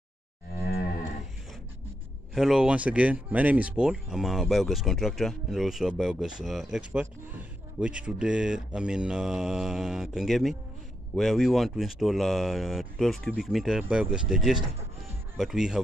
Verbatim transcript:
Hello once again, my name is Paul. I'm a biogas contractor and also a biogas uh, expert, which today I'm in uh, Kangemi, where we want to install a twelve cubic meter biogas digester, but we have